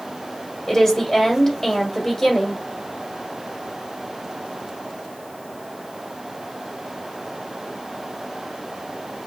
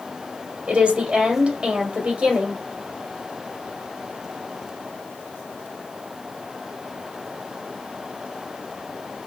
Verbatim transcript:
It is the end and the beginning.